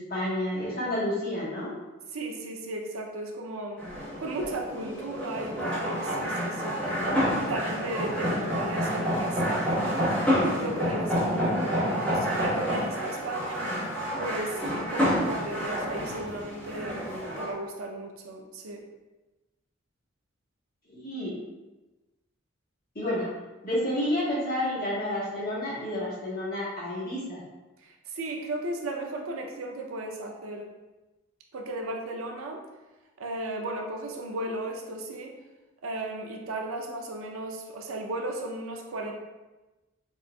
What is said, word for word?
España, es Andalucía, ¿no? Sí, sí, sí, exacto. Es como con mucha cultura y entonces sí, sí, sí. También de, de naturaleza, ¿no? Es lo que es como si ya vienes a España, pues deberías ir seguramente, te va a gustar mucho, sí. Sí. Y bueno, de Sevilla pensaba brincarme a Barcelona y de Barcelona a Ibiza. Sí, creo que es la mejor conexión que puedes hacer. Porque de Barcelona, eh, bueno, coges un vuelo, esto sí, em, y tardas más o menos, o sea, el vuelo son unos cuarenta